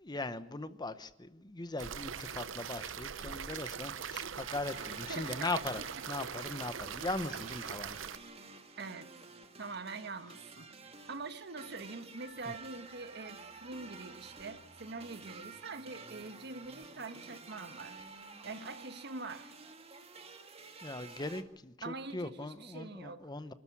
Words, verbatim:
Yani bunu bak işte güzel bir iltifatla başlayıp kendine resmen hakaret edeyim. Şimdi ne yaparım? Ne yaparım? Ne yaparım? Yalnızsın değil mi tamamen? Evet. Tamamen yalnızsın. Ama şunu da söyleyeyim. Mesela diyelim ki e, film gereği işte senaryo gereği sadece e, cebinde bir tane çakmağın var. Yani ateşin var. Ya gerek çok ama yok. On, on, yok. Onda.